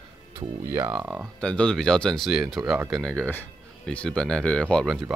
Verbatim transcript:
涂鸦，但都是比较正式一点涂鸦，跟那个里斯本那些画乱七八